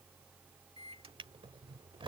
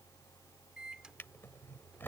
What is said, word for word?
(no speech)